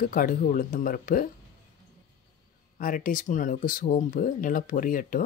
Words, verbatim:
அளவுக்கு கடுகு உளுந்தம் பருப்பு, அரை டீஸ்பூன் அளவுக்கு சோம்பு நல்லா பொரியட்டும்.